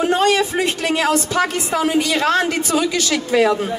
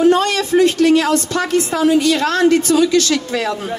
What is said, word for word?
Neue Flüchtlinge aus Pakistan und Iran, die zurückgeschickt werden.